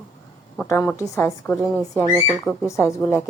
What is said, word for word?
মোটামুটি সাইজ করে নিয়েছি আমি ফুলকপির সাইজগুলো